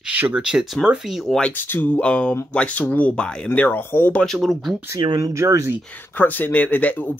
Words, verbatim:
Sugar Tits Murphy likes to um likes to rule by, and there are a whole bunch of little groups here in New Jersey sitting there that